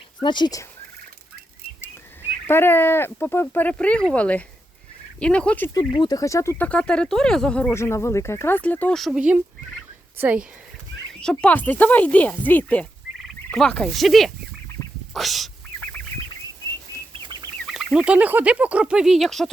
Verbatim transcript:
Значить, пере, перепригували і не хочуть тут бути. Хоча тут така територія загороджена велика, якраз для того, щоб їм цей, щоб пастись. Давай йди звідти, квакаєш, іди. Кш. Ну то не ходи по кропиві, якщо